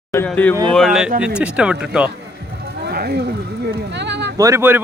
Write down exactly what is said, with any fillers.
അടിപൊളി ഇഷ്ടപ്പെട്ടു കേട്ടോ. പോരി പോരി